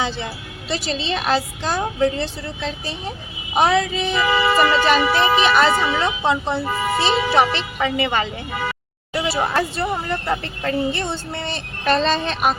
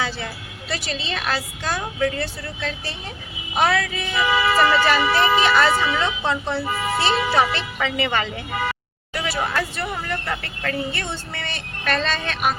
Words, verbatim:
आ जाए। तो चलिए आज का वीडियो शुरू करते हैं और समझ जानते हैं कि आज हम लोग कौन कौन सी टॉपिक पढ़ने वाले हैं। तो बच्चों आज जो हम लोग टॉपिक पढ़ेंगे उसमें पहला है